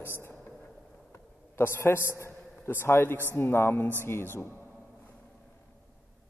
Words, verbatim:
ist. Das Fest des heiligsten Namens Jesu.